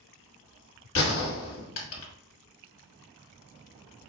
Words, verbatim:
(no speech)